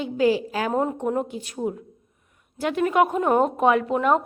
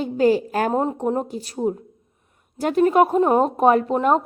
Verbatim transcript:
দেখবে এমন কোনো কিছুর যা তুমি কখনো কল্পনাও